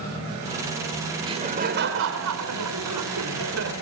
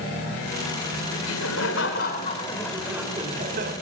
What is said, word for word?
(no speech)